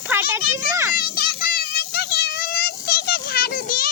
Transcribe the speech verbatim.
ফাটাচ্ছিস না?